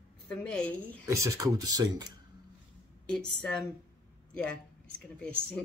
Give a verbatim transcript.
For me... It's just called the sink. It's, um, yeah, it's going to be a sink.